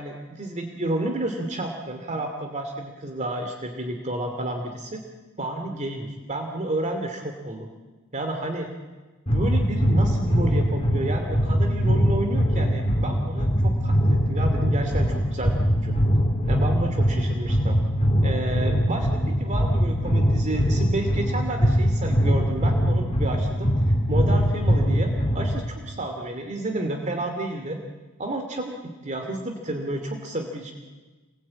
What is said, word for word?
Yani dizideki rolünü biliyorsun, çapkın. Her hafta başka bir kız daha işte birlikte olan falan birisi. Barney gaymiş. Ben bunu öğrendim, şok oldum. Yani hani böyle biri nasıl bir rol yapabiliyor? Yani o kadar iyi rolünü oynuyor ki yani ben bunu çok takdir ettim. Ya dedim gerçekten çok güzel bir oyuncu. Yani ben buna çok şaşırmıştım. Ee, başka peki var mı böyle komedi dizisi? Ben geçenlerde şeyi gördüm ben, onu bir açtım. Modern Family diye. Açıkçası çok sardı beni. İzledim de fena değildi. Ama çabuk bitti ya. Hızlı bitirdim, böyle çok kısa bir